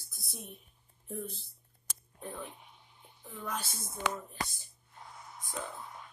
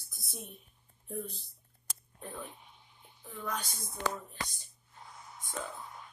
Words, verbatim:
to see who's like who lasts the longest. So.